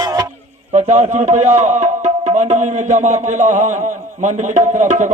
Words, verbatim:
पचास रुपया मंडली में जमा केला हन, मंडली की तरफ से